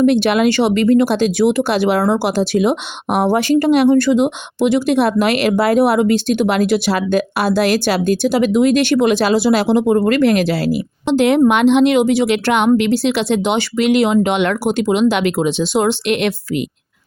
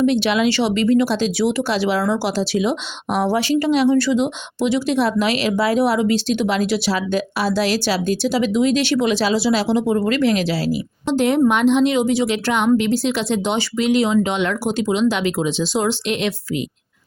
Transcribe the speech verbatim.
জ্বালানি সহ বিভিন্ন খাতে যৌথ কাজ বাড়ানোর কথা ছিল। ওয়াশিংটন এখন শুধু প্রযুক্তি খাত নয়, এর বাইরেও আরও বিস্তৃত বাণিজ্য ছাড় আদায়ে চাপ দিচ্ছে। তবে দুই দেশই বলেছে আলোচনা এখনও পুরোপুরি ভেঙে যায়নি। মধ্যে মানহানির অভিযোগে ট্রাম্প বিবিসির কাছে দশ বিলিয়ন ডলার ক্ষতিপূরণ দাবি করেছে, সোর্স এএফপি।